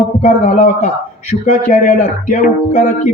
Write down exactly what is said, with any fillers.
उपकार झाला होता शुक्राचार्याला, त्या उपकाराची